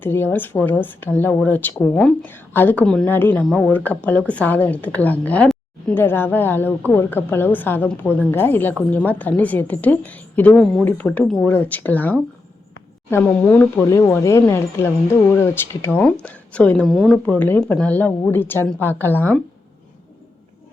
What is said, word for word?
Three hours four hours நல்லா ஊற வச்சுக்குவோம். அதுக்கு முன்னாடி நம்ம ஒரு கப் அளவுக்கு சாதம் எடுத்துக்கலாங்க. இந்த ரவை அளவுக்கு ஒரு கப் அளவு சாதம் போதுங்க. இதில் கொஞ்சமாக தண்ணி சேர்த்துட்டு இதுவும் மூடி போட்டு ஊற வச்சுக்கலாம். நம்ம மூணு பொருளையும் ஒரே நேரத்தில் வந்து ஊற வச்சுக்கிட்டோம். ஸோ இந்த மூணு பொருளையும் இப்போ நல்லா ஊறிச்சான்னு பார்க்கலாம்.